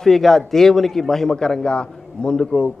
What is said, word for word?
హ్యాపీగా దేవునికి మహిమకరంగా ముందుకు